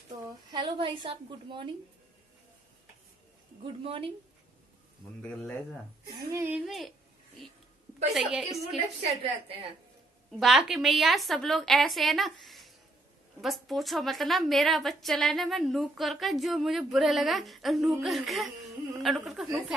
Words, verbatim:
तो हेलो भाई साहब, गुड मॉर्निंग गुड मॉर्निंग सही है। इसके रहते हैं बाकी में यार सब लोग ऐसे है ना, बस पूछो मतलब मेरा बच्चा है ना, मैं नूकर का जो मुझे बुरा लगा नूकर का नूकर का